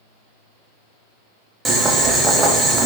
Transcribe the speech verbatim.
(no speech)